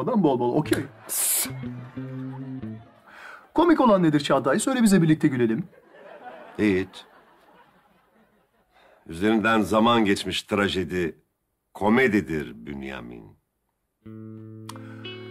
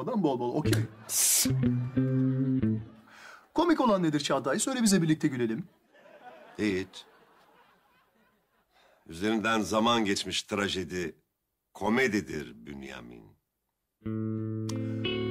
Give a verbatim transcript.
bol bol, okey. Komik olan nedir Çağatay? Söyle bize, birlikte gülelim. Hiç. Üzerinden zaman geçmiş trajedi komedidir Bünyamin.